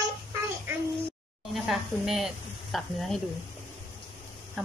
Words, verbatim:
นี่นะคะคุณแม่ตักเนื้อให้ดู